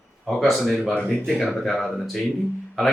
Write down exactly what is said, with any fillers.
అవకాశం లేని వారు నిత్య గణపతి ఆరాధన చేయండి. అలాగే